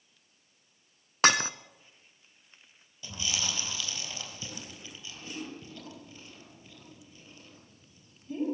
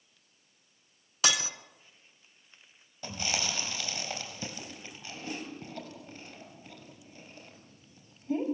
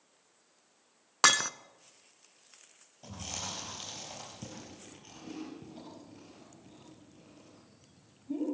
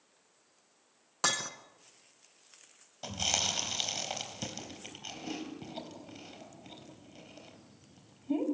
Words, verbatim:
Hmm?